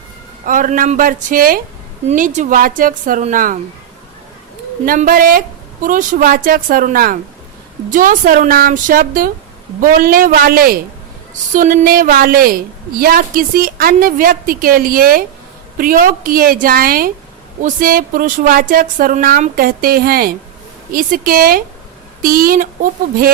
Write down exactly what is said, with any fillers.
और नंबर छः निजवाचक सर्वनाम। नंबर एक पुरुषवाचक सर्वनाम। जो सर्वनाम शब्द बोलने वाले, सुनने वाले या किसी अन्य व्यक्ति के लिए प्रयोग किए जाएं, उसे पुरुषवाचक सर्वनाम कहते हैं। इसके तीन उपभेद